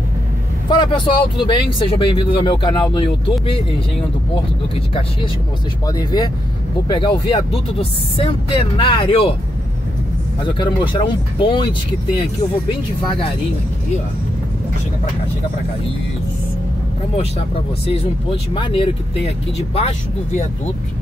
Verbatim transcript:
Fala pessoal, tudo bem? Sejam bem-vindos ao meu canal no YouTube, Engenho do Porto, Duque de Caxias. Como vocês podem ver, vou pegar o viaduto do Centenário. Mas eu quero mostrar um ponte que tem aqui. Eu vou bem devagarinho aqui, ó. Chega pra cá, chega pra cá, isso. Pra mostrar pra vocês um ponte maneiro que tem aqui debaixo do viaduto.